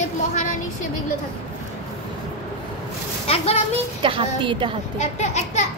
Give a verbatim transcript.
মহারানী সেবিগুলো থাকে। একবার আমি হাতি এটা হাতি একটা একটা